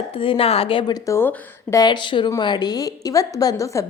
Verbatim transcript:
ಹತ್ತು ದಿನ ಆಗೇ ಬಿಡ್ತು ಡಯಟ್ ಶುರು ಮಾಡಿ. ಇವತ್ತು ಬಂದು ಫೆಬ್